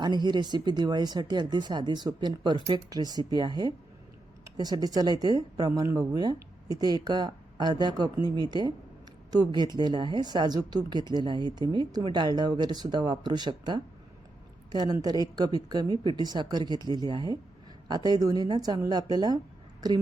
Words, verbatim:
आणि ही रेसिपी दिवाळीसाठी अगदी साधी सोपी आणि परफेक्ट रेसिपी आहे। त्यासाठी चला इथे प्रमाण बघूया। इथे एका अर्ध्या कपनी मी इथे तूप घेतलेलं आहे, साजूक तूप घेतलेलं आहे इथे मी, तुम्ही डालडा वगैरे सुद्धा वापरू शकता। त्यानंतर एक कप इतकं मी पिठी साखर घेतलेली आहे। आता हे दोन्हींना चांगलं आपल्याला